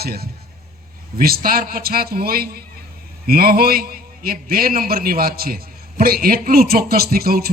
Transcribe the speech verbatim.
છે વિસ્તાર પછાત હોય ન હોય એ બે નંબરની વાત છે, પણ એટલું ચોક્કસથી કહું છું